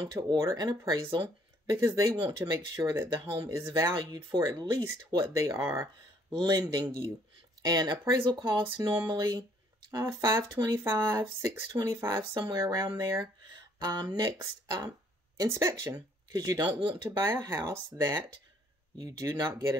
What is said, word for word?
to order an appraisal because they want to make sure that the home is valued for at least what they are lending you. And appraisal costs normally uh, five twenty-five, six twenty-five, somewhere around there. Um, next, um, inspection, because you don't want to buy a house that you do not get